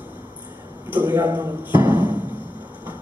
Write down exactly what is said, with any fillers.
Muito obrigado a todos.